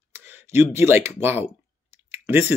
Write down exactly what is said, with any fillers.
you'd be like, wow, this is